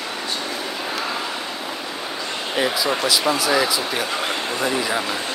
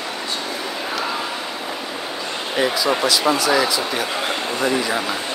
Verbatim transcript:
एक सौ पचपन से एक सौ तिहत्तर उधर ही जाना है।